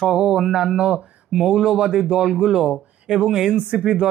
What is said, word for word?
সহ অন্যান্য মৌলবাদী দলগুলো এবং এনসিপি দল